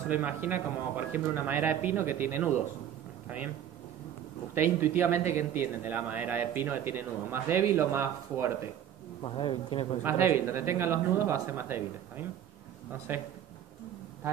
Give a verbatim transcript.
se lo imagina como, por ejemplo, una madera de pino que tiene nudos. ¿Está bien? Ustedes intuitivamente, ¿qué entienden de la madera de pino que tiene nudos? ¿Más débil o más fuerte? Más débil, tiene más débil. Donde tengan los nudos va a ser más débil. ¿Está bien? Entonces,